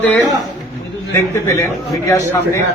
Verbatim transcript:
দেখতে পেলেন মিডিয়ার সামনে